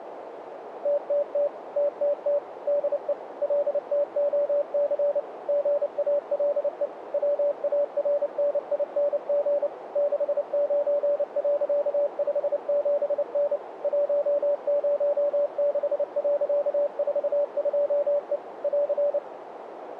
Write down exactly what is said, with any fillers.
(no speech)